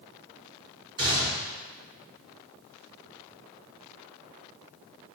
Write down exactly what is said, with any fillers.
(no speech)